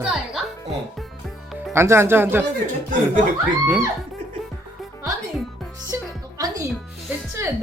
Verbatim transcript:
진짜 애가? 어. 앉아 앉아 앉아. 응? 아니 심 아니 애초에